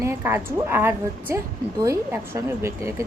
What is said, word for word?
কাজু আর হচ্ছে দই একসঙ্গে বেটে রেখে